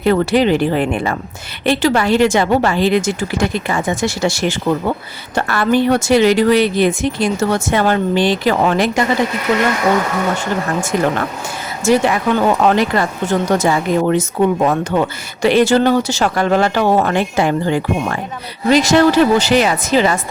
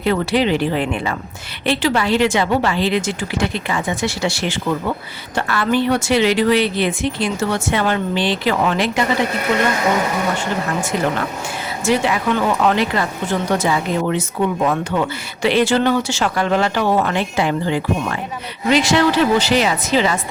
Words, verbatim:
উঠে রেডি হয়ে নিলাম। একটু বাহিরে যাব, বাহিরে যে টুকিটাকি কাজ আছে সেটা শেষ করব। তো আমি হচ্ছে রেডি হয়ে গিয়েছি, কিন্তু হচ্ছে আমার মেয়েকে অনেক ডাকাডাকি করলাম, ওর ঘুম আসলে ভাঙছিল না, যেহেতু এখন ও অনেক রাত পর্যন্ত জাগে, ওর স্কুল বন্ধ, তো এই জন্য হচ্ছে সকালবেলাটা ও অনেক টাইম ধরে ঘুমায়। রিক্সায় উঠে বসেই আছি, রাস্তা